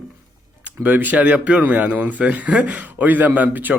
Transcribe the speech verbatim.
Böyle bir şeyler yapıyorum yani, onu söyleyeyim. O yüzden ben birçok